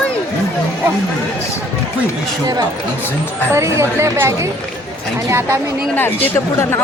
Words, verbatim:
बरी घेतले बॅगी आणि आता मी निघणार तिथं पुढं नाव